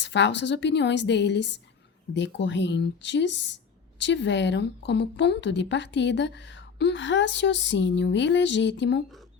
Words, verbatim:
falsas opiniões deles, decorrentes, tiveram como ponto de partida um raciocínio ilegítimo